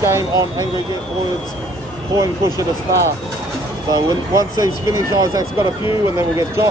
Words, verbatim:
game on Angry Get Boyd's coin pusher to start. So when, once he's finished, Isaac's got a few, and then we'll get Josh